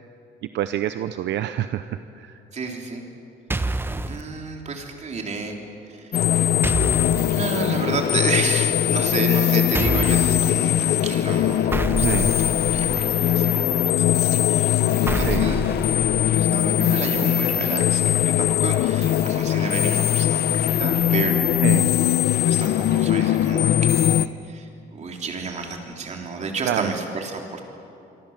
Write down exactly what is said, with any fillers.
Y pues sigue su con su día. Sí, sí, sí. Mm, pues, ¿qué te diré? Ah, la verdad, eh, no sé, no sé, te digo, yo estoy como muy tranquilo, ¿no? Sí. Sí. Pues no, yo me la llevo muy relax, yo tampoco me consideraría una persona perfecta, pero Sí. pues tampoco soy así como de que, uy, quiero llamar la atención, ¿no? De hecho, hasta me Claro. esfuerzo por